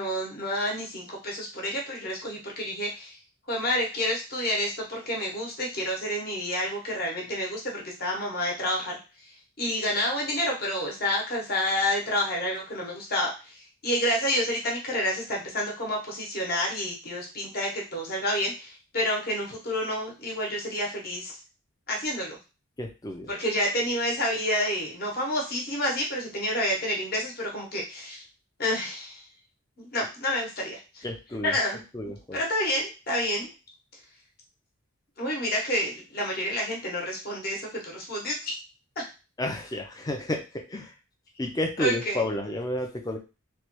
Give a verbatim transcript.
no, no daban ni cinco pesos por ella, pero yo la escogí porque yo dije, joder madre, quiero estudiar esto porque me gusta y quiero hacer en mi vida algo que realmente me guste porque estaba mamá de trabajar y ganaba buen dinero, pero estaba cansada de trabajar en algo que no me gustaba. Y gracias a Dios ahorita mi carrera se está empezando como a posicionar y Dios pinta de que todo salga bien, pero aunque en un futuro no, igual yo sería feliz haciéndolo. ¿Qué estudio? Porque ya he tenido esa vida de, no famosísima, sí, pero sí he tenido la vida de tener ingresos, pero como que, uh, no, no me gustaría. ¿Qué estudio? ¿Qué estudio? Pero está bien, está bien. Uy, mira que la mayoría de la gente no responde eso que tú respondes. Ah, ya. ¿Y qué estudias, okay. Paula? Ya me daste con...